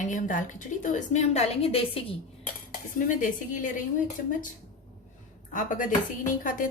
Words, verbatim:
हम दाल खिचड़ी, तो इसमें हम डालेंगे देसी घी। इसमें मैं देसी घी ले रही हूँ एक चम्मच। आप अगर देसी घी नहीं खाते